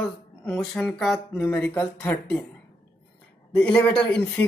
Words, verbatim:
motion का numerical thirteen. The elevator in figure